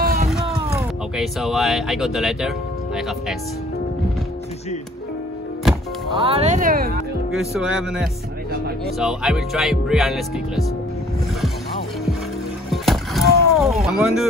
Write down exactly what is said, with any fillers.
Oh, no. Okay, so I, I got the letter. I have S. Sí, sí. Ah, letter. Okay, so I have an S. So I will try relentless kickless. Oh, I'm going to